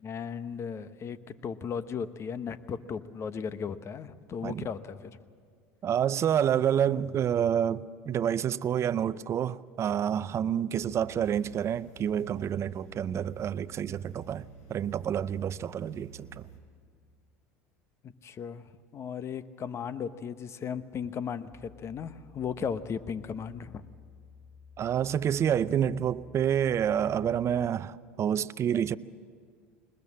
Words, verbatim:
And एक topology होती है, नेटवर्क टोपोलॉजी करके होता है, तो हाँ वो क्या जी। होता है फिर? सो अलग अलग डिवाइसेस को या नोड्स को अ, हम किस हिसाब से अरेंज करें कि वो एक कंप्यूटर नेटवर्क के अंदर लाइक सही से फिट हो पाए। रिंग टोपोलॉजी, बस टोपोलॉजी एक्सेट्रा। अच्छा। और एक कमांड होती है जिसे हम पिंग कमांड कहते हैं ना, वो क्या होती है पिंग कमांड? सो किसी आईपी नेटवर्क पे अ, अगर हमें होस्ट की रीच